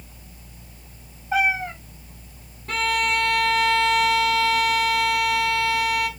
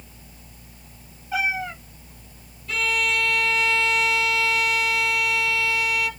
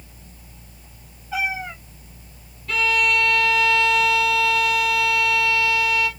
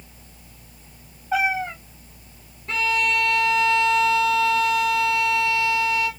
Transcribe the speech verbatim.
(no speech)